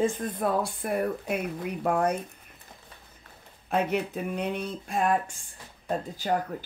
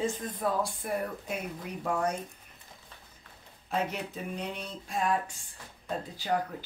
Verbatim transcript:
This is also a rebuy. I get the mini packs of the chocolate